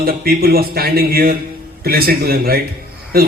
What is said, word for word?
the people who are standing here to listen to them, right?